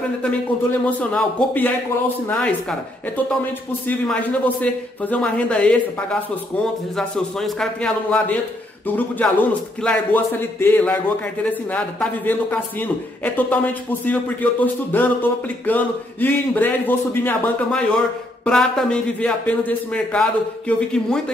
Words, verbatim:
aprender também controle emocional, copiar e colar os sinais, cara. É totalmente possível. Imagina você fazer uma renda extra, pagar suas contas, realizar seus sonhos. O cara tem aluno lá dentro do grupo de alunos que largou a C L T, largou a carteira assinada, tá vivendo no cassino. É totalmente possível porque eu tô estudando, tô aplicando e em breve vou subir minha banca maior para também viver apenas desse mercado que eu vi que muita